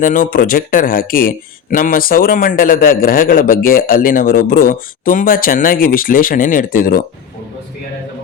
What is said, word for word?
ಇದನ್ನು ಪ್ರೊಜೆಕ್ಟರ್ ಹಾಕಿ ನಮ್ಮ ಸೌರಮಂಡಲದ ಗ್ರಹಗಳ ಬಗ್ಗೆ ಅಲ್ಲಿನವರೊಬ್ಬರು ತುಂಬಾ ಚೆನ್ನಾಗಿ ವಿಶ್ಲೇಷಣೆ ನೀಡ್ತಿದ್ರು.